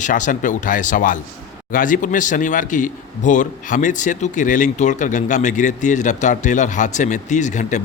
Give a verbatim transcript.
शासन पर उठाए सवाल। गाजीपुर में शनिवार की भोर हमीद सेतु की रेलिंग तोड़कर गंगा में गिरे तेज रफ्तार ट्रेलर हादसे में तीस घंटे